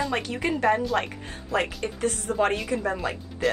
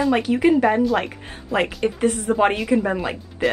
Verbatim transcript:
And like you can bend like, like if this is the body, you can bend like this.